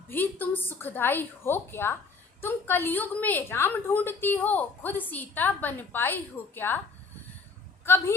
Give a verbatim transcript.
भी तुम सुखदाई हो क्या? तुम कलयुग में राम ढूंढती हो, खुद सीता बन पाई हो क्या? कभी